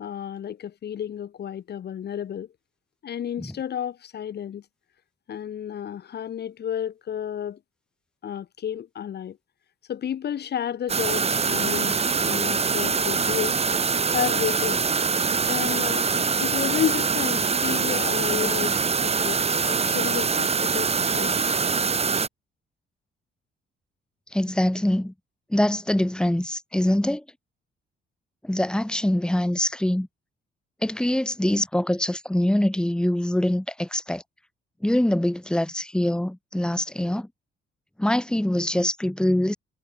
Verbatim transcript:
uh, like a feeling uh, quite uh, vulnerable. And instead of silence, and uh, her network uh, uh, came alive. So people share the jobs and uh, her vision. And uh, it wasn't just an experience, uh, you know, uh, extended practical Exactly. That's the difference, isn't it? The action behind the screen. It creates these pockets of community you wouldn't expect. During the big floods here last year, my feed was just people listening.